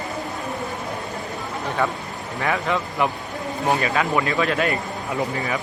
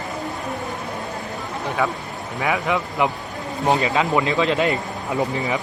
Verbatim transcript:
นะครับเห็นไหมถ้าเรามองจากด้านบนนี้ก็จะได้อารมณ์หนึ่งครับ